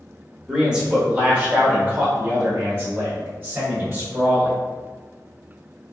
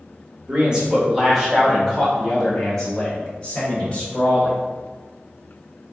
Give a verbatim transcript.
Rian's foot lashed out and caught the other man's leg, sending him sprawling.